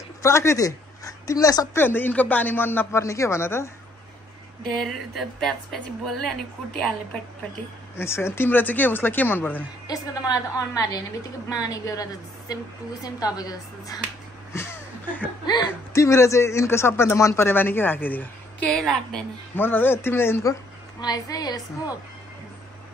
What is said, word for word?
प्रकृति तिमीलाई सबैभन्दा यिनको बानी मन नपर्ने के भन त धेरै त प्याच प्याची बोल्ने अनि कुटिहाल्ने पटपटी तिम्रो चाहिँ के उसलाई के मन पर्दैन यसको त मलाई त अनुहार हेर्ने बित्तिकै बानी गएर त सेम टु सेम तपाईको जस्तो छ तिम्रो चाहिँ यिनको सबभन्दा मन पर्ने बानी के भएको दिएको केही लाग्दैन मन पर्दैन तिमीलाई यिनको मलाई चाहिँ यसको